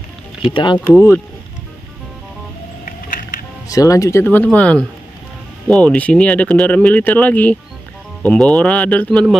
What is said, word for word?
kita angkut. Selanjutnya teman-teman, wow, di sini ada kendaraan militer lagi, pembawa radar teman-teman.